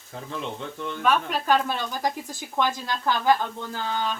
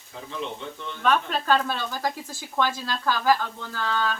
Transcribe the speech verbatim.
Karmelowe to... Wafle karmelowe, takie co się kładzie na kawę albo na